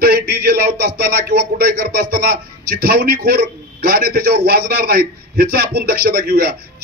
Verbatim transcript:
DJ लावत असताना किंवा कुठेही करत असताना चिथावणीखोर गाणे त्याच्यावर वाजणार नाहीत, ह्याचा आपण दक्षता घेऊया.